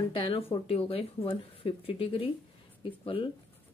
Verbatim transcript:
ten और forty हो गए वन फिफ्टी डिग्री इक्वल